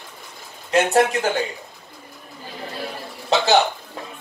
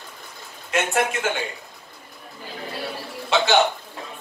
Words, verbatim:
Tension किधर लगेगा? पक्का